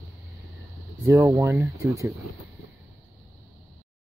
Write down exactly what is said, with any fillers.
zero one two two.